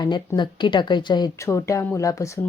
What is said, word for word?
पाण्यात नक्की टाकायचं आहे, छोट्या मुलापासून